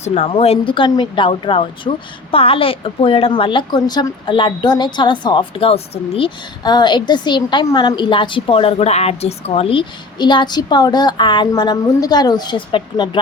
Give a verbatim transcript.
చేస్తున్నాము. ఎందుకని మీకు డౌట్ రావచ్చు. పాలు పోయడం వల్ల కొంచెం లడ్డు అనేది చాలా సాఫ్ట్గా వస్తుంది. ఎట్ ద సేమ్ టైం మనం ఇలాచీ పౌడర్ కూడా యాడ్ చేసుకోవాలి. ఇలాచీ పౌడర్ అండ్ మనం ముందుగా రోస్ట్ చేసి పెట్టుకున్న డ్రై